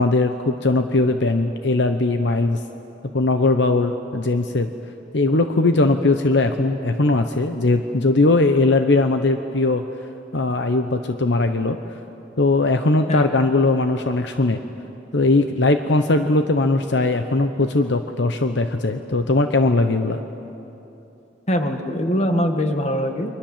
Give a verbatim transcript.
আমাদের খুব জনপ্রিয় যে ব্যান্ড এল আর বি, মাইলস, তারপর নগর বাউল, জেমসের, এগুলো খুবই জনপ্রিয় ছিল, এখন এখনও আছে। যে যদিও এল আর বির আমাদের প্রিয় আইয়ুব বাচ্চু তো মারা গেল, তো এখনও তার গানগুলো মানুষ অনেক শুনে। তো এই লাইভ কনসার্টগুলোতে মানুষ যায়, এখনও প্রচুর দর্শক দেখা যায়। তো তোমার কেমন লাগে এগুলো? হ্যাঁ বন্ধু, এগুলো আমার বেশ ভালো লাগে।